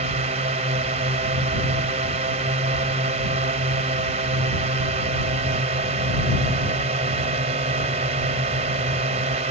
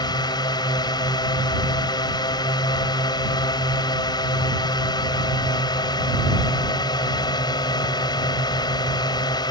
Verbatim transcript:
(no speech)